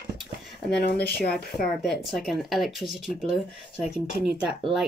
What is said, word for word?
And then on this shoe I prefer a bit, it's like an electricity blue, so I continued that light